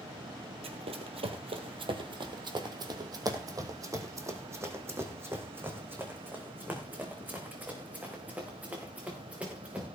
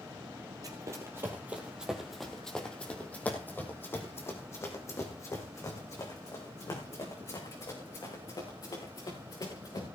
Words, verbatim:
(no speech)